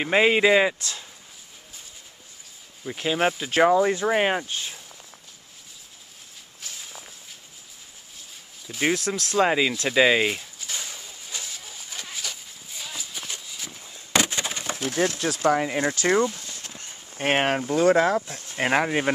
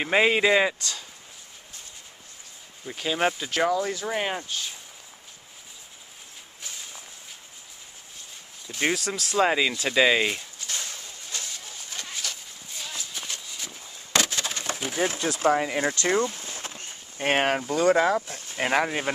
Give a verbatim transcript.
We made it. We came up to Jolly's Ranch to do some sledding today. We did just buy an inner tube and blew it up, and I didn't even